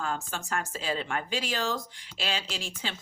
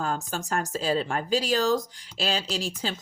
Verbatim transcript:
um, sometimes to edit my videos and any templates